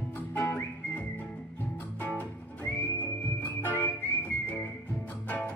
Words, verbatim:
(no speech)